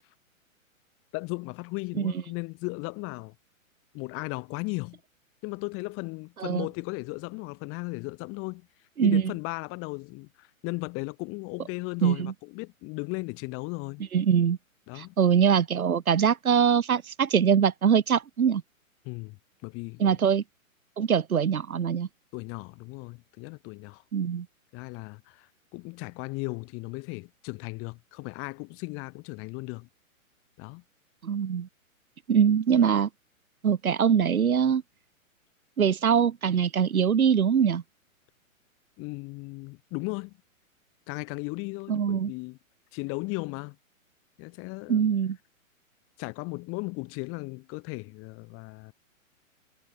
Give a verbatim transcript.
tận dụng và phát huy, đúng không, không Ừ. nên dựa dẫm vào một ai đó quá nhiều. Nhưng mà tôi thấy là phần phần một Ừ. thì có thể dựa dẫm, hoặc là phần hai có thể dựa dẫm thôi, Ừ. nhưng đến phần ba là bắt đầu nhân vật đấy nó cũng ok hơn Ừ. rồi và cũng biết đứng lên để chiến đấu rồi. Ừ. Ừ. Đó. Ừ, nhưng mà kiểu cảm giác ờ, phát phát triển nhân vật nó hơi chậm ấy nhỉ. Ừ. Bởi vì Nhưng mà thôi, cũng kiểu tuổi nhỏ mà nhỉ. tuổi nhỏ, đúng rồi, thứ nhất là tuổi nhỏ, Ừ. thứ hai là cũng trải qua nhiều thì nó mới thể trưởng thành được, không phải ai cũng sinh ra cũng trưởng thành luôn được. Đó. Ừ. Ừ. Nhưng mà ở cái ông đấy ờ, về sau càng ngày càng yếu đi đúng không nhỉ? Ừm, đúng rồi, càng ngày càng yếu đi thôi, Ừ. bởi vì chiến đấu nhiều mà. Nó sẽ Ừ. trải qua một mỗi một cuộc chiến là cơ thể ờ, và